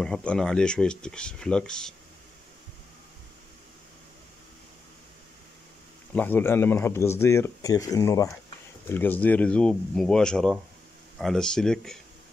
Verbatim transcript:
بحط انا عليه شوية فلكس. لاحظوا الان لما نحط قصدير كيف انه راح القصدير يذوب مباشرة على السلك